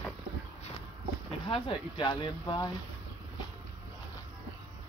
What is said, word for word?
It has an Italian vibe.